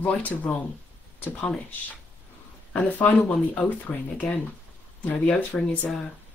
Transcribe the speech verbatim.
right or wrong to punish. And the final one, the oath ring, again, you know, the oath ring is a